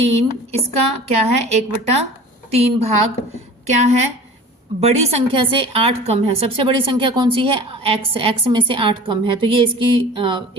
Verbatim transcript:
तीन, इसका क्या है एक बटा तीन भाग क्या है, बड़ी संख्या से आठ कम है। सबसे बड़ी संख्या कौन सी है, एक्स, एक्स में से आठ कम है, तो ये इसकी